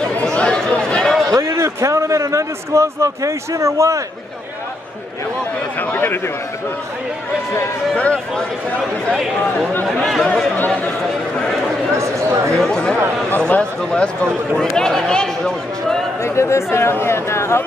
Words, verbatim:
What are you gonna do? Count them at an undisclosed location or what? That's how we're gonna do it. Verify the count. The last, the last vote. They did this in, in uh,